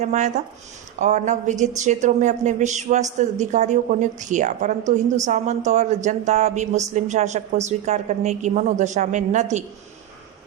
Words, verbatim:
जमाया था और नवविजित क्षेत्रों में अपने विश्वस्त अधिकारियों को नियुक्त किया, परंतु हिंदू सामंत और जनता भी मुस्लिम शासक को स्वीकार करने की मनोदशा में न थी।